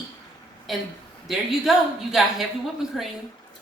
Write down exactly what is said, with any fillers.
And there you go. You got heavy whipping cream.